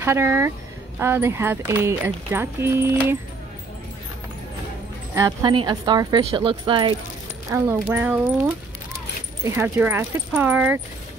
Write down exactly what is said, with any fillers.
Cutter. Uh, they have a, a ducky. Uh, plenty of starfish, it looks like. LOL. They have Jurassic Park.